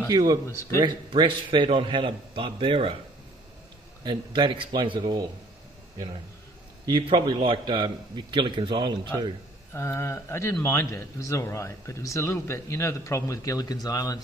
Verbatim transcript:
You were breast, breastfed on Hanna-Barbera, and that explains it all, you know. You probably liked um, Gilligan's Island too. Uh, uh, I didn't mind it. It was all right, but it was a little bit, you know, the problem with Gilligan's Island